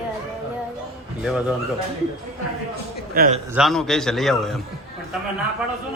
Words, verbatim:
લેવા જવાનું જાનું કહે છે લઈ આવો એમ તમે ના પાડો છો.